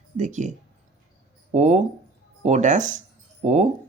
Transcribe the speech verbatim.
देखिए ओ O dash O